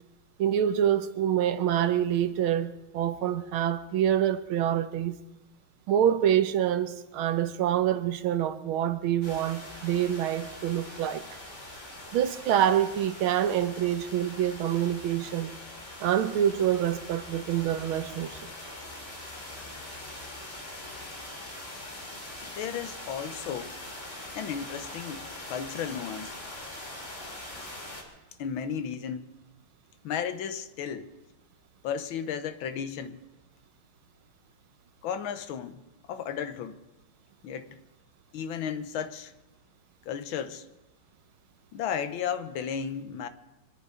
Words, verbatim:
Individuals who may marry later often have clearer priorities, more patience, and a stronger vision of what they want their life to look like. This clarity can encourage healthier communication and mutual respect within the relationship. There is also an interesting cultural nuance. In many regions, marriage is still perceived as a tradition, cornerstone of adulthood. Yet, even in such cultures, the idea of delaying marriage